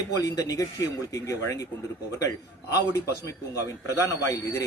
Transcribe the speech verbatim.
இதேபோல் இந்த நிகழ்ச்சியை உங்களுக்கு இங்கே வழங்கி கொண்டிருப்பவர்கள் ஆவடி பசுமை பூங்காவின் பிரதான வாயில் எதிரே